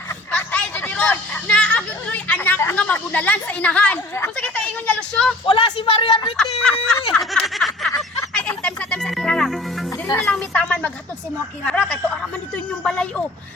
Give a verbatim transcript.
Patay jud ni Ron. Naagyo doy anak nga mabunalan sa inahan. Unsa kita ingon niya Lucio? Wala si Marian Riti. Ay ay time sa time sa kinara. Dili na lang mi taman maghatod si mo kinara kay to araman dito inyong balay o.